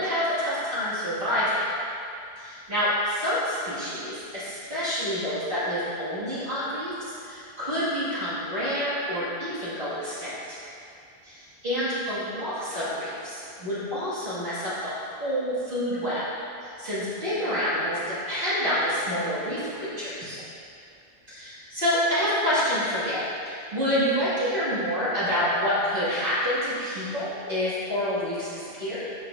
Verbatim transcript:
had a tough time surviving. Now, some species, especially those that live only on reefs, could become rare or even go extinct. And the loss of reefs would also mess up the whole food web, since bigger animals depend on the smaller reef creatures. So I have a question for you. Would you like to hear more about what could happen to people if coral reefs disappeared?